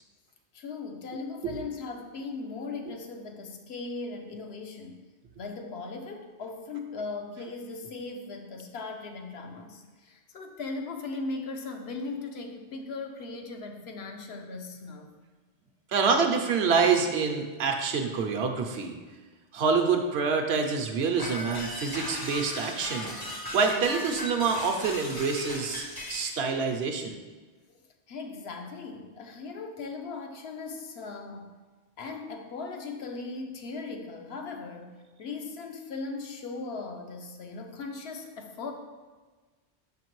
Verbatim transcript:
True, Telugu films have been more aggressive with the scale and innovation, while the Bollywood often uh, plays the safe with the star-driven dramas. So the Telugu filmmakers are willing to take bigger creative and financial risks now. Another difference lies in action choreography. Hollywood prioritizes realism and physics based action, while Telugu cinema often embraces stylization. Exactly. Uh, you know, Telugu action is uh, and apologically theoretical. However, recent films show uh, this, uh, you know, conscious effort.